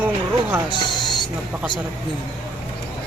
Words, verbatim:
Rojas, napakasarap din.